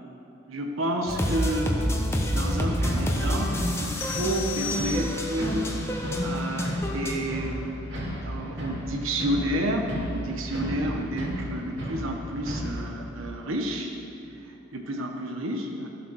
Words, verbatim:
Je pense que dans un premier temps, il faut permettre à des euh, dictionnaires, dictionnaires d'être de plus en plus euh, riches, de plus en plus riches.